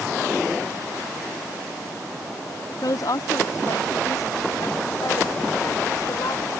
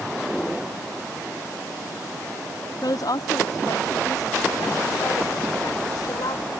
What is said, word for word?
There was also